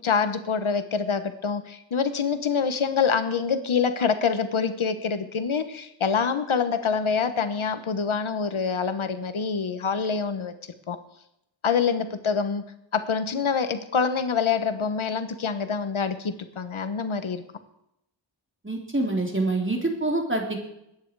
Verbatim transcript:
Charge போடுற வைக்கிறதாகட்டும், இந்த மாரி சின்ன சின்ன விஷயங்கள் அங்க இங்க கீழ கிடக்கிறத பொறுக்கி வைக்கிறதுக்குன்னு, எல்லாம் கலந்த கலவையா தனியா பொதுவான ஒரு அலமாரி மாரி ஹால்லயே ஒண்ணு வச்சிருப்போம். அதுல இந்த புத்தகம், அப்புறம் சின்ன வ குழந்தைங்க விளையாடுற பொம்மையெல்லாம் தூக்கி அங்க தான் வந்து அடுக்கிட்டு இருப்பாங்க. அந்த மாரி இருக்கும். நிச்சயமா, நிச்சயமா. இது போக பார்த்தீங்